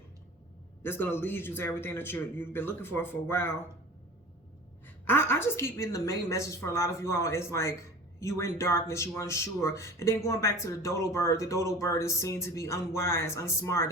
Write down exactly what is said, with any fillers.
that's going to lead you to everything that you're, you've been looking for for a while. I, I just keep getting the main message for a lot of you all is like, you were in darkness, you were unsure. And then going back to the dodo bird, the dodo bird is seen to be unwise, unsmart.